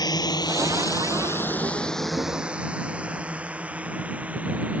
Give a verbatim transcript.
(no speech)